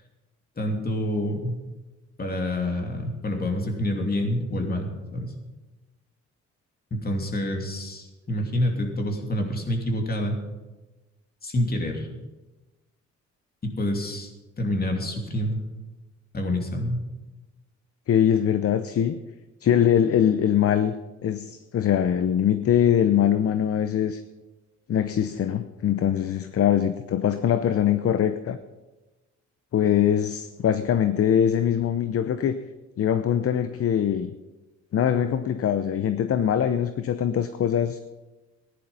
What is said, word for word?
tanto para, bueno, podemos definirlo bien o el mal, ¿sabes? Entonces, imagínate, topas con la persona equivocada sin querer y puedes terminar sufriendo, agonizando. Que es verdad, sí. Sí, el, el, el, el mal es, o sea, el límite del mal humano a veces no existe, ¿no? Entonces, claro, si te topas con la persona incorrecta, pues básicamente ese mismo, mi- yo creo que llega un punto en el que, no, es muy complicado, o sea, hay gente tan mala y uno escucha tantas cosas